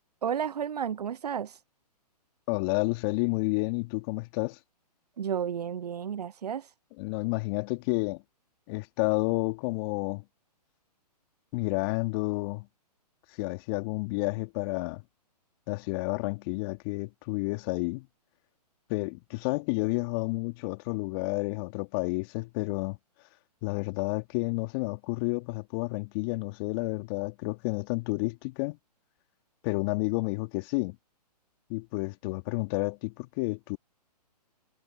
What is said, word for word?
Hola, Holman, ¿cómo estás? Hola, Luceli, muy bien. ¿Y tú cómo estás? Yo bien, bien, gracias. No, imagínate que he estado como mirando si a ver si hago un viaje para la ciudad de Barranquilla, que tú vives ahí. Pero tú sabes que yo he viajado mucho a otros lugares, a otros países, pero la verdad que no se me ha ocurrido pasar por Barranquilla. No sé, la verdad, creo que no es tan turística, pero un amigo me dijo que sí. Y pues te voy a preguntar a ti porque tú